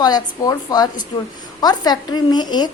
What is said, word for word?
For export for student. और factory में एक